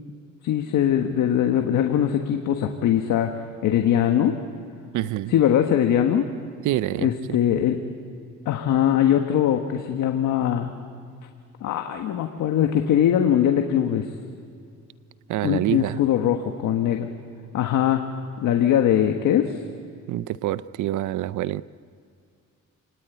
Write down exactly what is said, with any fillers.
sí sé de, de- de algunos equipos, Saprissa, Herediano. Ujú. Sí, ¿verdad? Es Herediano. Sí, Heredia, sí. Este, el- ajá, hay otro que se llama. Ay, no me acuerdo, el que quería ir al Mundial de Clubes. Ah, la Uno tiene Liga escudo rojo con negro. Ajá, la liga de. ¿Qué es? Deportiva La Juelense.